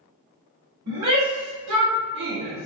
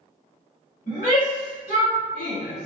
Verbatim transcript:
Mister Enos,